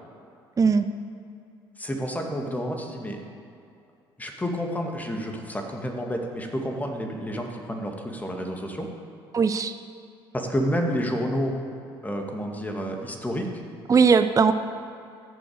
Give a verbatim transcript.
Mmh. C'est pour ça qu'au bout d'un moment, tu te dis: «Mais je peux comprendre», je je trouve ça complètement bête, mais je peux comprendre les les gens qui prennent leurs trucs sur les réseaux sociaux. Oui. Parce que même les journaux, heu, comment dire? Heu, historiques Oui, heu, ben